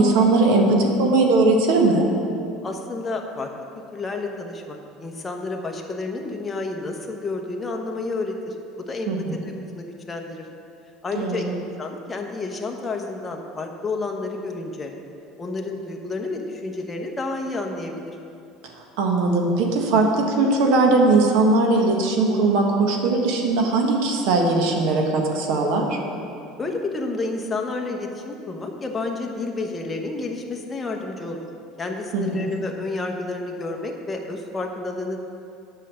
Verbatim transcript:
İnsanları empati kurmayı da öğretir mi? Aslında farklı kültürlerle tanışmak, insanlara başkalarının dünyayı nasıl gördüğünü anlamayı öğretir. Bu da Hı empati hı. duygusunu güçlendirir. Ayrıca Evet. insan kendi yaşam tarzından farklı olanları görünce onların duygularını ve düşüncelerini daha iyi anlayabilir. Anladım. Peki farklı kültürlerden insanlarla iletişim kurmak hoşgörü dışında hangi kişisel gelişimlere katkı sağlar? Böyle bir durumda insanlarla iletişim kurmak yabancı dil becerilerinin gelişmesine yardımcı olur. Kendi Hı hı. sınırlarını ve ön yargılarını görmek ve öz farkındalığını